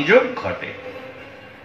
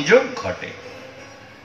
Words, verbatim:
সংযোগ ঘটে।